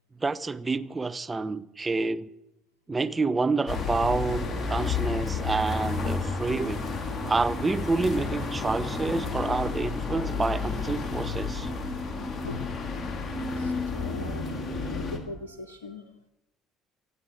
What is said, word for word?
That's a deep question. It make you wonder about consciousness and uh, free will. Are we truly making choices or are they influenced by unseen forces? Thank you for the session.